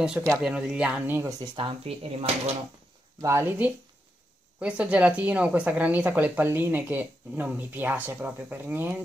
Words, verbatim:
penso che abbiano degli anni questi stampi e rimangono validi. Questo gelatino, questa granita con le palline che non mi piace proprio per niente.